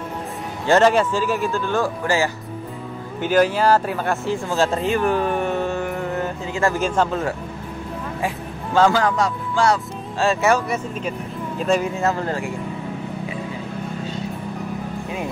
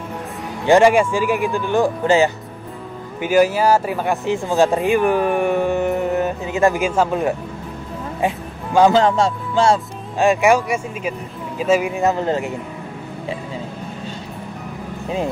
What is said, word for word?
Ya udah guys, jadi kayak gitu dulu, udah ya videonya. Terima kasih, semoga terhibur. Sini kita bikin sambal dulu. Eh, maaf maaf maaf, maaf. Eh, kamu kasih dikit. Kita bikin sambal dulu kayak gini.